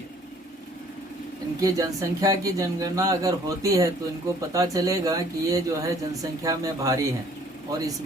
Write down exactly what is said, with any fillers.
इनकी जनसंख्या की जनगणना अगर होती है तो इनको पता चलेगा कि ये जो है जनसंख्या में भारी है और इस